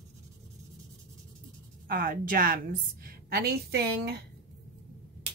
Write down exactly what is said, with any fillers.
uh, gems. Anything